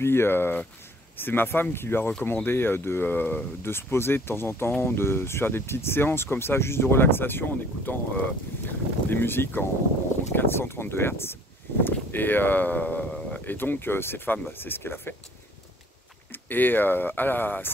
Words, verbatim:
Puis euh, c'est ma femme qui lui a recommandé de, euh, de se poser de temps en temps, de se faire des petites séances comme ça, juste de relaxation en écoutant euh, des musiques en, en quatre cent trente-deux hertz. Et, euh, et donc cette femme, c'est ce qu'elle a fait. Et euh, à la